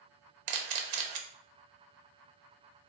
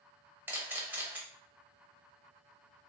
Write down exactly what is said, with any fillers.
(no speech)